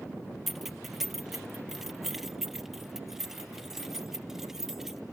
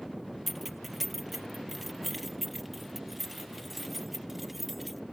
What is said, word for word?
(no speech)